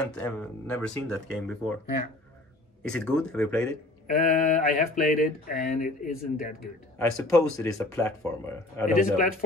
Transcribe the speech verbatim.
I've never seen that game before. Yeah. Is it good? Have you played it? Uh, I have played it, and it isn't that good. I suppose it is a platformer. I don't it is know. a platform.